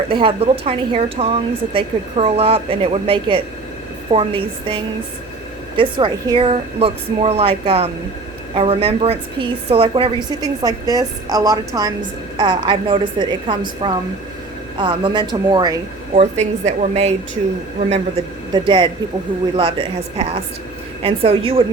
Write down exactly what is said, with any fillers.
They had little tiny hair tongs that they could curl up and it would make it form these things. This right here looks more like um, a remembrance piece. So like whenever you see things like this, a lot of times uh, I've noticed that it comes from uh, memento mori, or things that were made to remember the, the dead, people who we loved that has passed. And so you would